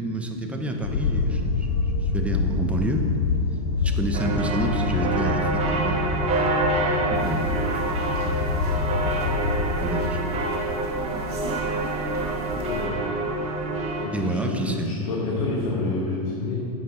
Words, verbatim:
Je ne me sentais pas bien à Paris et je, je, je suis allé en, en banlieue. Je connaissais un peu Saint-Denis parce que j'avais fait à la fois. Et voilà, puis c'est...